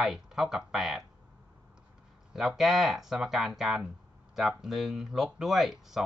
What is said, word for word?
เท่ากับแปดแล้วแก้สมการกันจับหนึ่งลบด้วยส